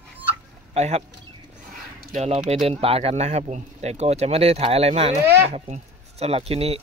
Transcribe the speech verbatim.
ไปครับเดี๋ยวเราไปเดินป่ากันนะครับผมแต่ก็จะไม่ได้ถ่ายอะไรมากนะครับผมสำหรับคลิปนี้